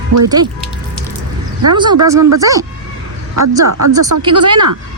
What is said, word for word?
weight है राम्रो छ ब्रस गर्नुपर्छ है अझ अझ सकेको छैन